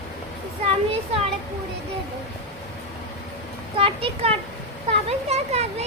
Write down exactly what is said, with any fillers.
सामने सारे पूरे दे दो। काटे काट पापा क्या कर रहे?